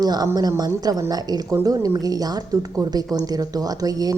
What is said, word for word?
ಅಮ್ಮನ ಮಂತ್ರವನ್ನು ಹೇಳ್ಕೊಂಡು ನಿಮಗೆ ಯಾರು ದುಡ್ಡು ಕೊಡಬೇಕು ಅಂತಿರುತ್ತೋ ಅಥವಾ ಏನು